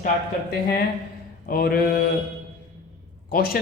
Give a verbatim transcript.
start करते हैं और क्वेश्चन